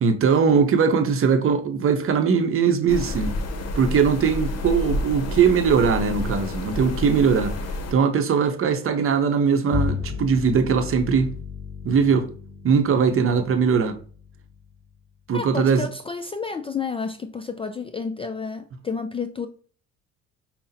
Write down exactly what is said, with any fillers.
Então, o que vai acontecer? Vai, co- vai ficar na mi- mesmice, porque não tem co- o que melhorar, né, no caso, não tem o que melhorar. Então, a pessoa vai ficar estagnada na mesma tipo de vida que ela sempre viveu. Nunca vai ter nada para melhorar. Por É, conta pode ter das. outros conhecimentos, né? Eu acho que você pode eh, eh, ter uma amplitude,